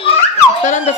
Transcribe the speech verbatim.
Starando